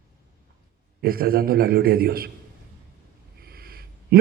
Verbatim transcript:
Le estás dando la gloria a Dios.